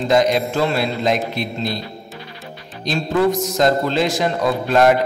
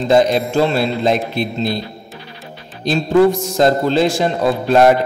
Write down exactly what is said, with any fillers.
in the abdomen like kidney, improves circulation of blood